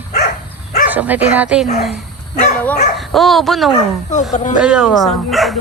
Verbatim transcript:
Sungkitin natin. Dalawa. Oo, oh, buno. Oh, parang dalawa.